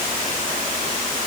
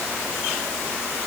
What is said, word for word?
(no speech)